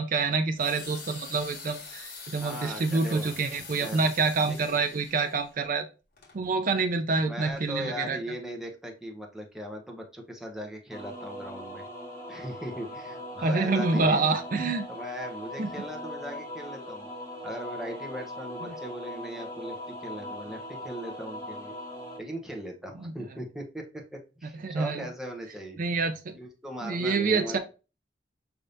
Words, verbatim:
क्या है ना कि सारे दोस्त सब मतलब एकदम एकदम अब हाँ डिस्ट्रीब्यूट चले हो वो चुके हैं, कोई अपना चल क्या काम कर रहा है, कोई क्या काम कर रहा है, तो मौका नहीं मिलता है उतना मैं तो खेलने यार वगैरह का। ये नहीं देखता कि मतलब क्या, मैं तो बच्चों के साथ जाके खेल आता हूँ ग्राउंड में। और अरे ऐसा नहीं है, वाह। तो मैं मुझे खेलना है तो मैं जाके खेल लेता हूँ। अगर मैं राइटी बैट्समैन हूँ, बच्चे बोलेंगे नहीं आपको लेफ्टी खेलना है, तो मैं लेफ्टी खेल लेता हूँ उनके लिए, लेकिन खेल लेता हूँ। शौक अरे, ऐसे होने चाहिए नहीं अच्छा, कि उसको मारना ये भी नहीं है अच्छा। मैं।